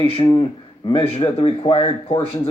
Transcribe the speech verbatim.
measured at the required portions of